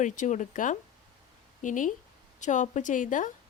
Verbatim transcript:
ഒഴിച്ചു കൊടുക്കാം. ഇനി ചോപ്പ് ചെയ്ത